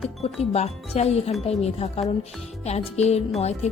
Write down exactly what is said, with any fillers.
প্রত্যেকটি বাচ্চাই এখানটায় মেধা, কারণ আজকে নয় থেকে